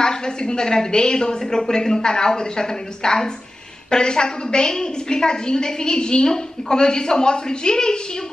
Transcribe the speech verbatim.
Parte da segunda gravidez, ou você procura aqui no canal, vou deixar também nos cards, pra deixar tudo bem explicadinho, definidinho. E como eu disse, eu mostro direitinho